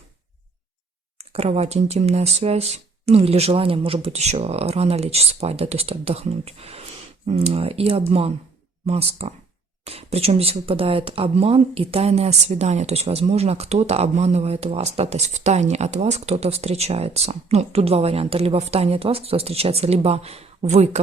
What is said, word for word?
Кровать, интимная связь, ну или желание, может быть, еще рано лечь спать, да, то есть отдохнуть. И обман, маска. Причем здесь выпадает обман и тайное свидание, то есть, возможно, кто-то обманывает вас, да, то есть в тайне от вас кто-то встречается. Ну, тут два варианта, либо в тайне от вас кто-то встречается, либо вы